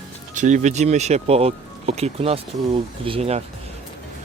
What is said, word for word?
Czyli widzimy się po, po kilkunastu gryzieniach